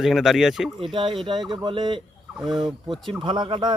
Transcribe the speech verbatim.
যেখানে দাঁড়িয়ে আছি এটা এটাকে বলে পশ্চিম ফালাকাটা